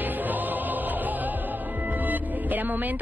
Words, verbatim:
Era momento